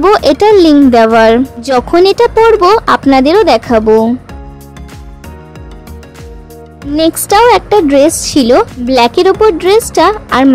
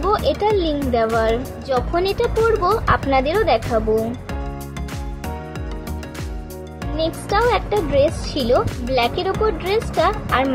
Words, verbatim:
এটার লিংক দেওয়ার, যখন এটা পড়বো আপনাদেরও দেখাবো। নেক্সটটাও একটা ড্রেস ছিল, ব্ল্যাকের ওপর ড্রেসটা আর